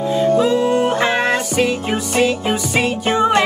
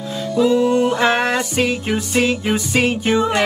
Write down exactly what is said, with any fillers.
Ooh, I see you, see you, see you.